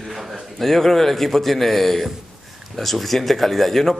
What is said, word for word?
Yo creo que el equipo tiene la suficiente calidad. Yo no